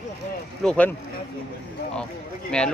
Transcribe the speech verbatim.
ลูกเพิ่นอ๋อแม่